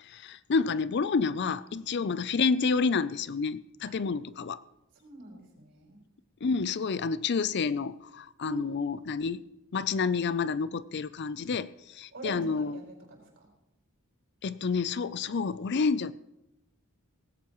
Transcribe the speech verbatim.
なんかね、ボローニャは一応まだフィレンツェ寄りなんですよね、建物とかは。そうなんですね。うん、すごいあの中世の、あの何街並みがまだ残っている感じで、オで、レンジのあの、屋根とかですか？えっとね、そうそう、オレンジャ